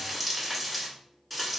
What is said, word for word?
(no speech)